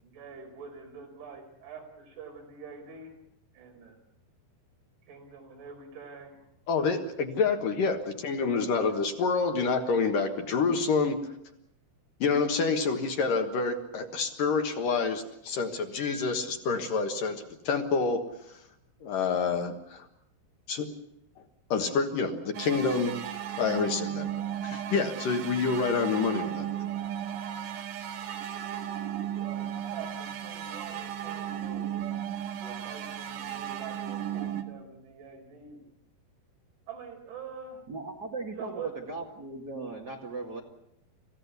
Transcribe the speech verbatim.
gave what it looked like after seventy A D and the kingdom and everything. Oh, they, exactly, yeah. The kingdom is not of this world. You're not going back to Jerusalem. You know what I'm saying? So he's got a very a spiritualized sense of Jesus, a spiritualized sense of the temple, uh, so, of spirit, you know, the kingdom. I already said that. Yeah, so you were right on the money on that. I think he's talking about what the gospel is done, not the revelation.